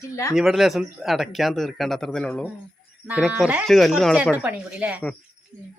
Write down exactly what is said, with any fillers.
ഇനി ഇവിടെ ലേശം അടയ്ക്കാൻ തീർക്കേണ്ട അത്ര തന്നെ ഉള്ളൂ. പിന്നെ കുറച്ച് കല്ല് നാളെ